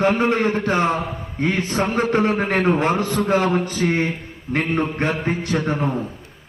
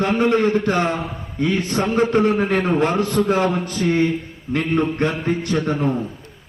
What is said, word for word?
కన్నుల ఎదుట ఈ సంగతులను నేను వరుసగా ఉంచి నిన్ను గద్దించెదను.